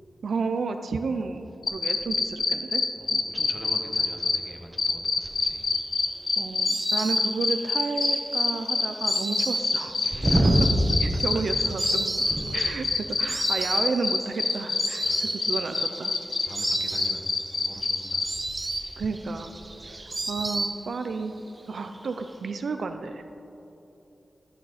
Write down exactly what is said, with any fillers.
어 지금 그러게 좀 비싸졌겠는데? 어, 엄청 저렴하게 다녀와서 되게 만족도가 높았었지. 어 나는 그거를 탈까 하다가 너무 추웠어. 겨울이었어 또. 그래서 아 야외는 못하겠다. 그래서 그건 안 탔다. 밤에 밖에 다니면 얼어 죽는다. 그러니까 아 파리 아 또 그 미술관들